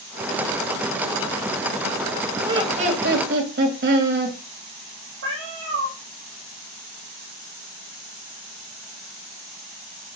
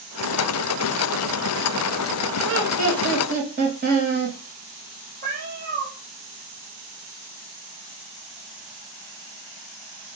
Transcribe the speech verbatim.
(no speech)